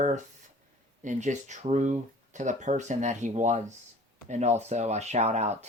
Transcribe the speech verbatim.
earth and just true to the person that he was. And also a shout out